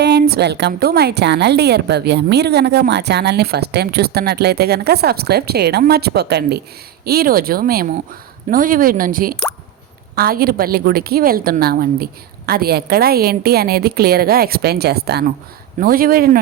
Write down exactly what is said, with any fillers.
Friends, welcome to my channel dear భవ్య. మీరు కనుక మా ఛానల్ని ఫస్ట్ టైం చూస్తున్నట్లయితే కనుక సబ్స్క్రైబ్ చేయడం మర్చిపోకండి. ఈరోజు మేము నూజివీడు నుంచి ఆగిరిపల్లి గుడికి వెళ్తున్నామండి. అది ఎక్కడ ఏంటి అనేది క్లియర్గా ఎక్స్ప్లెయిన్ చేస్తాను. నూజివీడు